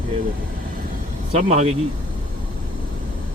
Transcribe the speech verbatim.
ये देखो सब महागे की